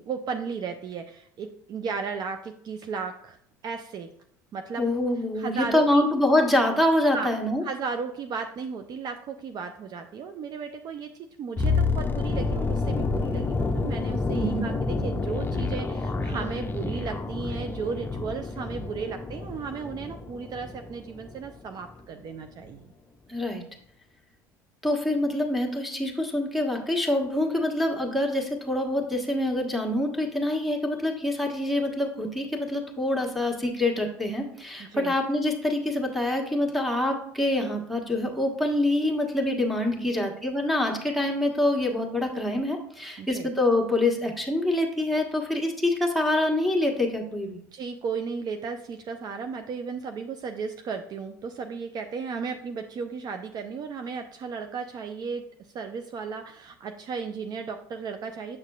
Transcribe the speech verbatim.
वो पनली रहती है, ग्यारह लाख, इक्कीस लाख ऐसे, मतलब ओह! ये तो हज़ारों की। अमाउंट बहुत ज़्यादा हो जाता हाँ, है ना? हज़ारों की बात नहीं होती, लाखों की बात हो जाती है। और मेरे बेटे को ये चीज़, मुझे तो बहुत बुरी लगी, मुझसे भी बुरी लगी। तो मैंने उससे यही कहा कि देखिए, जो चीज़ें हमें बुरी लगती हैं, जो रिचुअल्स हमें बुरे लगते हैं, हमें उन्हें ना पूरी तरह से अपने जीवन से ना समाप्त कर देना चाहिए। राइट। तो फिर मतलब मैं तो इस चीज़ को सुन के वाक़ई शॉक्ड हूँ कि मतलब अगर जैसे थोड़ा बहुत जैसे मैं अगर जानूँ तो इतना ही है कि मतलब ये सारी चीज़ें मतलब होती है कि मतलब थोड़ा-सा सीक्रेट रखते हैं। बट जी, आपने जिस तरीके से बताया कि मतलब आपके यहाँ पर जो है ओपनली ही मतलब ये डिमांड की जाती है, वरना आज के टाइम में तो ये बहुत बड़ा क्राइम है। इस पे जी। तो पुलिस एक्शन भी लेती है, तो फिर इस चीज़ का सहारा नहीं लेते क्या कोई भी? जी, कोई नहीं लेता इस चीज़ का सहारा। मैं तो इवन सभी को सजेस्ट करती हूँ, तो सभी ये कहते हैं हमें अपनी बच्चियों की शादी करनी है और हमें अच्छा लड़का चाहिए, सर्विस वाला, अच्छा इंजीनियर, डॉक्टर लड़का चाहिए।